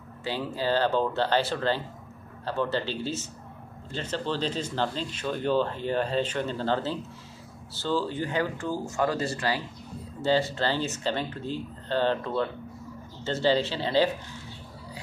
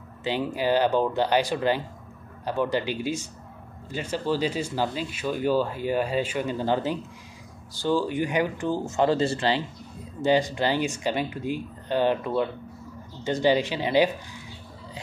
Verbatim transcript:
thing uh, about the I S O drawing, about the degrees. Let's suppose that is nothing, show your hair showing in the nothing. So you have to follow this drawing. This drawing is coming to the uh, toward this direction, and if